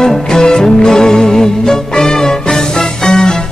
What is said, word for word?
to me.